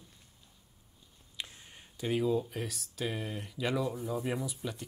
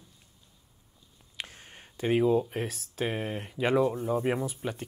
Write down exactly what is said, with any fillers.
Te digo, este, ya lo, lo habíamos platicado